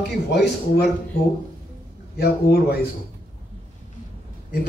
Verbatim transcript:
कि voice over हो या ओवर वॉइस हो, इन